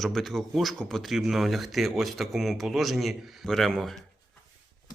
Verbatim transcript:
Зробити кукушку потрібно лягти ось в такому положенні. Беремо